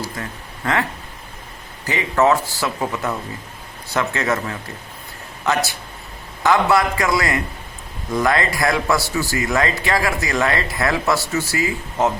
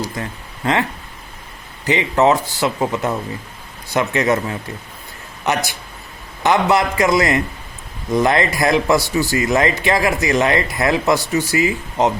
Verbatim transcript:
बोलते हैं, हैं ठीक। टॉर्च सबको पता होगी, सबके घर में होती है। अच्छा, अब बात कर लें light help us to C. Light क्या करती है? Light help us to C object